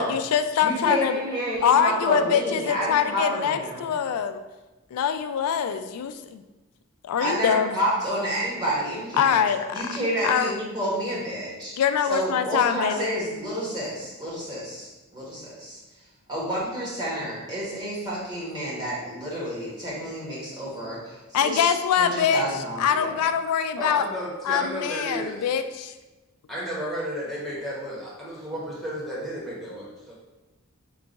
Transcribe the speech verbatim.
You should stop trying to argue with bitches and try to get next to them. No, you was. You. Are you I never dumb? Popped on anybody. Alright. You came at um, me and you called me a bitch. You're not so worth my time, baby. Little sis, little sis, little sis. A one percenter is a fucking man that literally, technically makes over. And guess what, bitch? I don't gotta worry about oh, a man, bitch. I never heard of that. They make that much. I know some one percenters that didn't make that much. So.